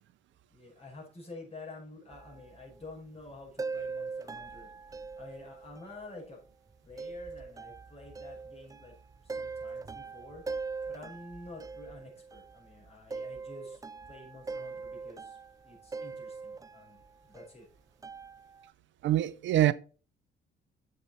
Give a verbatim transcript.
Yeah, I have to say that I'm. I I mean, I don't know how to play Monster Hunter. I mean, I, I'm a like a player, and I played that game like sometimes before, but I'm not re- an expert. I mean, I, I just play Monster Hunter because it's interesting, and that's it. I mean, yeah,